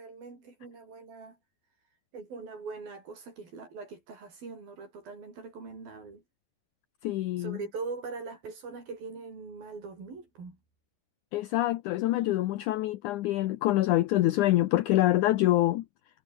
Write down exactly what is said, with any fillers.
realmente es una buena, es una buena cosa que es la, la que estás haciendo, re- totalmente recomendable. Sí, Sobre todo para las personas que tienen mal dormir, po. exacto, eso me ayudó mucho a mí también con los hábitos de sueño, porque la verdad yo